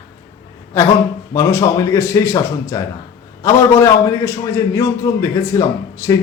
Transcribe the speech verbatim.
এখন মানুষ আওয়ামী লীগের সেই শাসন চায় না, আবার বলে আওয়ামী লীগের সময় যে নিয়ন্ত্রণ দেখেছিলাম সেই